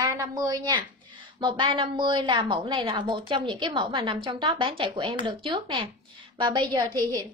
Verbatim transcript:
ba năm mươi nha. Một ba năm mươi là mẫu này là một trong những cái mẫu mà nằm trong top bán chạy của em đợt trước nè. Và bây giờ thì hiện